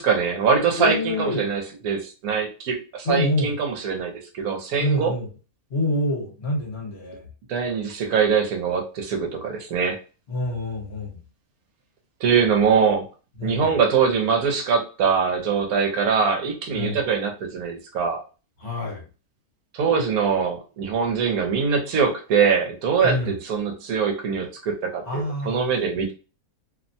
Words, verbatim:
かね、割と最近かもしれないですです。ないき最近かもしれないですけど、戦後、おお、なんでなんで第二次世界大戦が終わってすぐとかですね。うんうんうん。っていうのも、日本が当時貧しかった状態から一気に豊かになったじゃないですか。はい。当時の日本人がみんな強くて、どうやってそんな強い国を作ったかっていうのをこの目で見